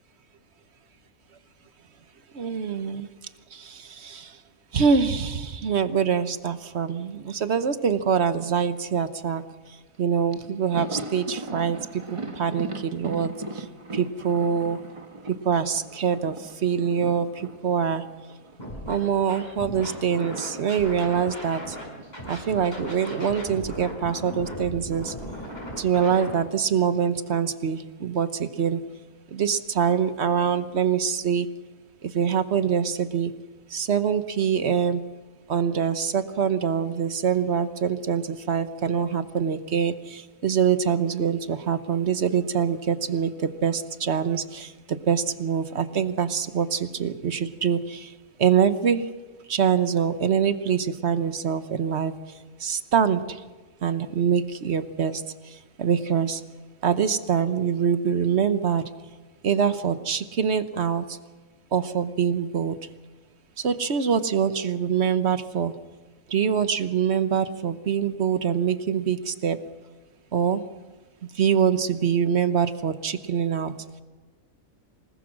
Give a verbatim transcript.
Yeah, where do I start from? So there's this thing called anxiety attack. You know, people have stage frights, people panic a lot, people people are scared of failure, people are um, all those things. When you realize that, I feel like when, one thing to get past all those things is to realize that this moment can't be bought again. This time around, let me see if it happened yesterday, seven p m on the second of December twenty twenty-five cannot happen again. This is the only time it's going to happen. This is the only time you get to make the best jams, the best move. I think that's what you do. You should do in every chance or in any place you find yourself in life. Stand and make your best because at this time you will be remembered either for chickening out or for being bold. So choose what you want to be remembered for. Do you want to be remembered for being bold and making big step, or do you want to be remembered for chickening out?